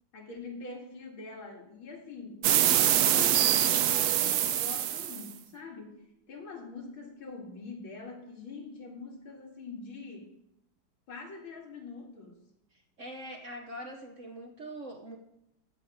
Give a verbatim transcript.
aquele perfil dela. E assim, eu gosto muito, sabe? Tem umas músicas que eu vi dela que, gente, é músicas assim de quase dez minutos. É, agora assim, tem muito.